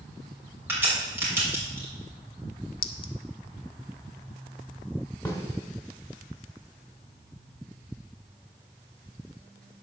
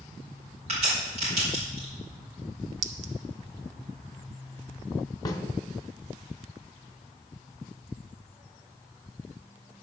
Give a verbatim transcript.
(no speech)